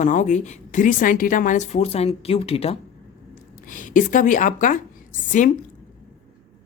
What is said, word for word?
बनाओगे three sine theta minus four sine cube theta, इसका भी आपका सेम